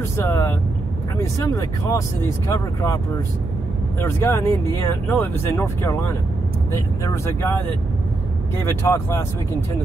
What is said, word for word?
Uh, I mean, some of the costs of these cover croppers, there was a guy in Indiana, no, it was in North Carolina. They, there was a guy that gave a talk last week in Tennessee.